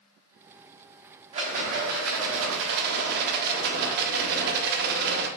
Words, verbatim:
(no speech)